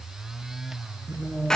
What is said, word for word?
(no speech)